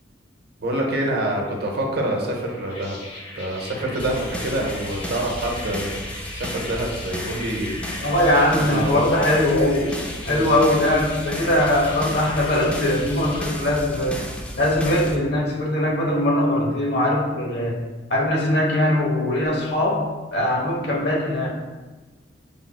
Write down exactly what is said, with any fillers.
بقول لك ايه، انا كنت بفكر اسافر دهب. أنت سافرت دهب قبل كده او تعرف حد سافر دهب يقول لي؟ اه يا عم الحوار ده حلو. حلو قوي ده، انت كده خلاص احلى بلد في مصر. لازم لازم بجد انك سافرت هناك بدل مره مرتين، وعارف عارف ناس هناك يعني، وليا اصحاب عندهم كامبات هناك.